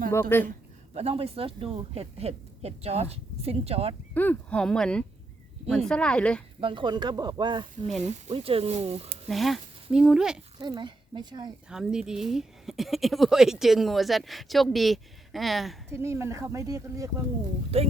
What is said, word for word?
บอกเลยว่าต้องไปเซิร์ชดูเห็ดเห็ดเห็ดจอร์จซินจอร์จอืมหอมเหมือนเหมือนสลายเลยบางคนก็บอกว่าเหม็นอุ้ยเจองูไหนฮะมีงูด้วยใช่ไหมไม่ใช่ทำดีๆโอ้ยเจองูสัตว์โชคดีอ่าที่นี่มันเขาไม่เรียกก็เรียกว่างูตัวเอง